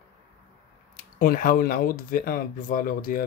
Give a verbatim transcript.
ونحاول نعوض في واحد بالفالور ديالها